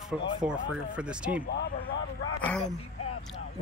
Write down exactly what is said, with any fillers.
for for for, for this team? Um,